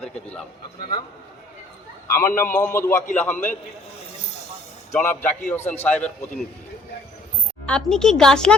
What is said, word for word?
দিলাম। আমার নাম মোহাম্মদ ওয়াকিল আহমেদ, জনাব জাকির হোসেন সাহেবের প্রতিনিধি। আপনি কি গাছ